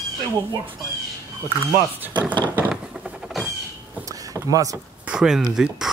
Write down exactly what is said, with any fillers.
they will work fine. But you must, you must print the